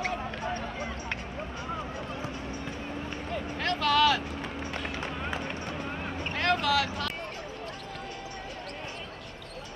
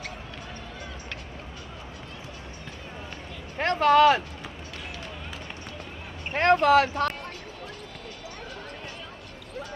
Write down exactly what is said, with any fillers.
Kevin Kevin